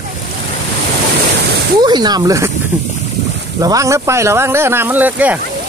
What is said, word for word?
อุ้ยน้ำเลิกระวังเด้อไประวังเด้อน้ำมันเลิกแก